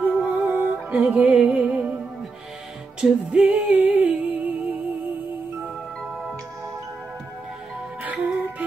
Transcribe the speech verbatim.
wanna give to thee.